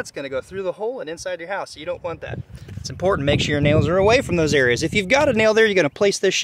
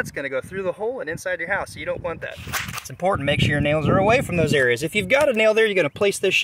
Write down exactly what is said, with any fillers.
It's going to go through the hole and inside your house, so you don't want that. It's important to make sure your nails are away from those areas. If you've got a nail there, you're going to place this